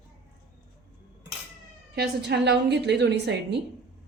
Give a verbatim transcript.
हे असं छान लावून घेतलंय दोन्ही साईडनी.